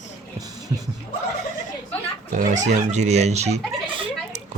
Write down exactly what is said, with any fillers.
तर अशी आमची रियांशी